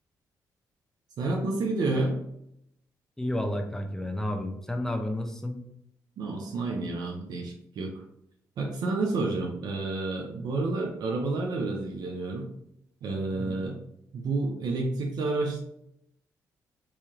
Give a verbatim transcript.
Serhat nasıl gidiyor ya? İyi vallahi kanki be. Ne yapayım? Sen ne yapıyorsun? Nasılsın? Ne olsun aynı ya. Bir değişiklik yok. Bak sana ne soracağım. Ee, bu aralar arabalarla biraz ilgileniyorum. Ee, bu elektrikli araç